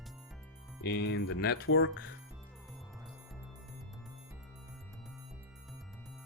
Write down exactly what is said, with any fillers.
in the network.